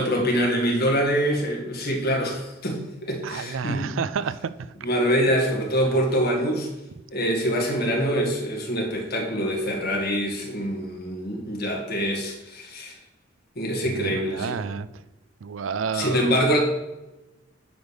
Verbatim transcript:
Propinas de mil dólares, eh, sí, claro. Marbella, sobre todo Puerto Banús, eh, si vas en verano es, es un espectáculo de Ferraris, mmm, yates, es increíble. Sí. Wow. Sin embargo,